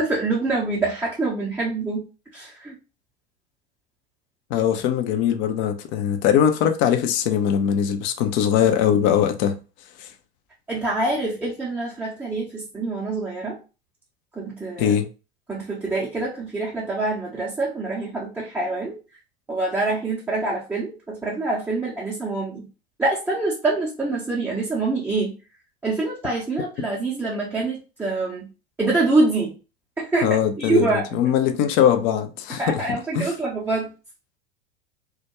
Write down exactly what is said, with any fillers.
في قلوبنا وبيضحكنا وبنحبه. هو فيلم جميل برضه. أنا ت- آه، تقريبا اتفرجت عليه في السينما لما نزل، بس كنت صغير قوي بقى وقتها. انت عارف ايه الفيلم اللي انا اتفرجت عليه في السينما وانا صغيرة؟ كنت ايه؟ كنت في ابتدائي كده، كان في رحلة تبع المدرسة، كنا رايحين حديقة الحيوان، وبعدها رايحين نتفرج على فيلم، فاتفرجنا على فيلم الأنسة مامي. لا استنى استنى استنى، سوري، أنسة مامي ايه؟ الفيلم بتاع ياسمين عبد العزيز لما كانت آم، الدادا دودي. اه، ده ده- ده- ايوه. هما الاتنين شبه بعض. عشان كده اتلخبطت.